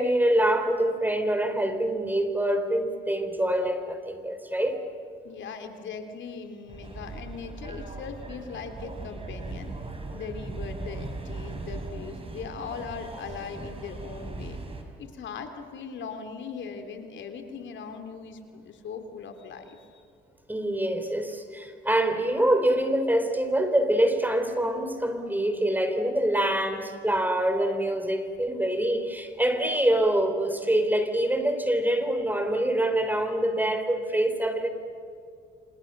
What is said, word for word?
need a laugh with a friend or a helping neighbor brings them joy like nothing else, right? Yeah, exactly, Megha. And nature itself feels like a companion. The river, the trees, the fields, they all are alive in their own way. It's hard to feel lonely here when everything around you is f- so full of life. Yes, yes. And you know, during the festival, the village transforms completely. Like, you know, the lamps, flowers, and music feel very, every uh, street, like even the children who normally run around the barefoot dress up in a